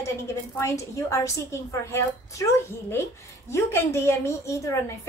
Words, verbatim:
At any given point you are seeking for help through healing, you can D M me either on my